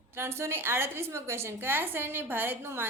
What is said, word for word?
ત્રણસો ને આડત્રીસમો ક્વેશ્ચન, કયા શહેરને ભારતનું